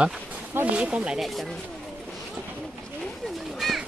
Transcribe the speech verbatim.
Nói gì con lại đẹp chẳng.